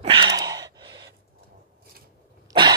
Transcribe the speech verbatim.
(no speech)